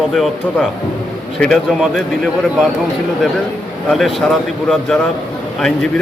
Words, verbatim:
পদে অর্থটা সেটা জমা দিয়ে দিলে পরে বার কাউন্সিলও দেবে, তাহলে সারা ত্রিপুরার যারা আইনজীবী